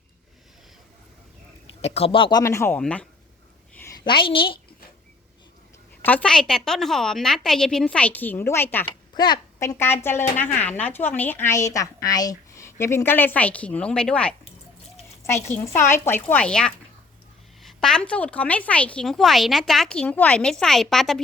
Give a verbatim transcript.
แต่เขาบอกว่ามันหอมนะแล้วอันนี้เขาใส่แต่ต้นหอมนะแต่ยายพินใส่ขิงด้วยจ้ะเพื่อเป็นการเจริญอาหารเนาะช่วงนี้ไอจ้ะไอยายพินก็เลยใส่ขิงลงไปด้วยใส่ขิงซอยข่อยๆอ่ะตามสูตรเขาไม่ใส่ขิงข่อยนะจ๊ะขิงข่อยไม่ใส่ปลาตะ